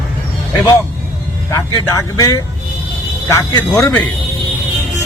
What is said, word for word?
এবং কাকে ডাকবে, কাকে ধরবে